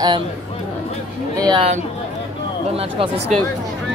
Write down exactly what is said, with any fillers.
Um, the um, the Magic Castle Scoop.